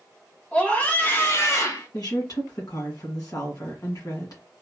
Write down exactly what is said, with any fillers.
Fisher took the card from the salver and read.